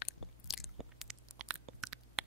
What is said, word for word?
(no speech)